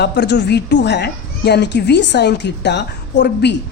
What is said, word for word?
यहाँ पर जो वी टू है यानी कि v साइन थीटा और b